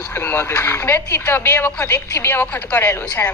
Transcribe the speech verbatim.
મેથી તો બે વખત એક થી બે વખત કરેલું છે.